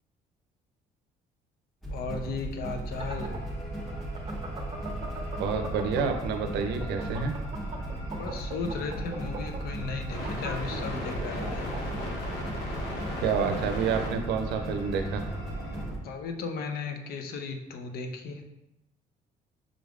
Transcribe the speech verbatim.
और जी क्या हाल चाल। बहुत बढ़िया। अपना बताइए कैसे हैं। बस सोच रहे थे मूवी कोई नई देखी जाए, अभी सब देख रहे थे। क्या बात है, अभी आपने कौन सा फिल्म देखा। अभी तो मैंने केसरी टू देखी।